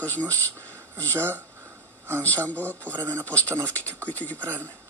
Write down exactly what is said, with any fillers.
възможност за ансамбъла по време на постановките, които ги правим.